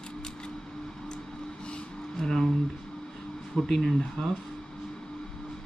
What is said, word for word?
around fourteen and a half.